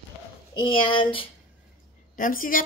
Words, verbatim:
And um, see that